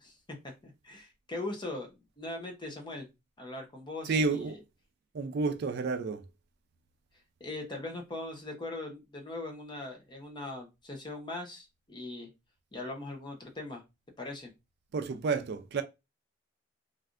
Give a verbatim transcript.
Qué gusto nuevamente, Samuel, hablar con vos Sí, u- y un gusto, Gerardo. eh, tal vez nos pongamos de acuerdo de nuevo en una, en una sesión más y, y hablamos de algún otro tema, ¿te parece? Por supuesto, claro.